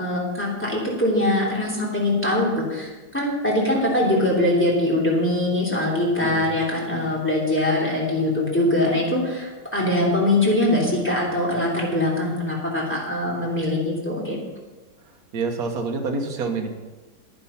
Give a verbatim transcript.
eee, Kakak itu punya rasa pengen tahu tuh, kan tadi kan Kakak juga belajar di Udemy soal gitar ya kan, eee, belajar, eee, di YouTube juga. Nah itu ada pemicunya nggak sih Kak, atau latar belakang kenapa Kakak, eee, memilih itu gitu? Ya salah satunya tadi sosial media.